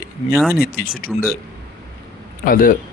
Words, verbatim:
ഞാൻ എത്തിച്ചിട്ടുണ്ട്. അത്